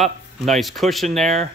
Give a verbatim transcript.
Nice cushion there.